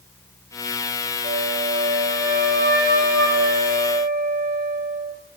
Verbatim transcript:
(no speech)